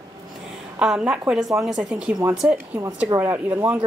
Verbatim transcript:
Um, not quite as long as I think he wants it. He wants to grow it out even longer.